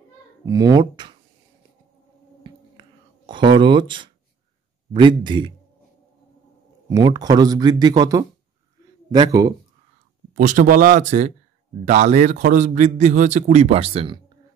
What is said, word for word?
মোট খরচ বৃদ্ধি। মোট খরচ বৃদ্ধি কত? দেখো প্রশ্নে বলা আছে ডালের খরচ বৃদ্ধি হয়েছে কুড়ি পার্সেন্ট,